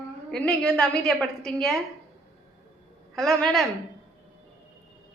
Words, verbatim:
என்ன இங்கே வந்து அமைதியாக படுத்துட்டீங்க? Hello madam.